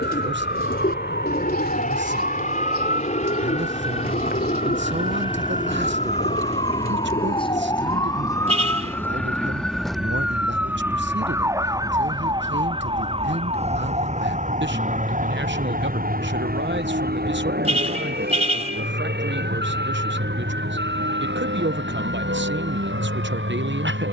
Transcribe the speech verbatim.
First, then the second, then the third, and so on to the last of them, each both astounded me, delighted him more than that which preceded it, until he came to the end of the map. The national government should arise from the disorderly conduct of refractory or seditious individuals. It could be overcome by the same means which are daily employed